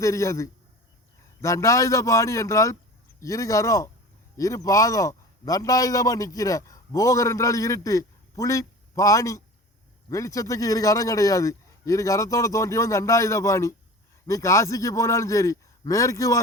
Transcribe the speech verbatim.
தெரியாது. தண்டாயுதபாணி என்றால் இரு கரம் இரு பாதம் தண்டாயுதமாக நிற்கிற. போகர் என்றால் இருட்டு. புலி பாணி வெளிச்சத்துக்கு இரு கரம் கிடையாது. இரு கரத்தோடு தோன்றியவன் தண்டாயுதபாணி. நீ காசிக்கு போனாலும் சரி மேற்கு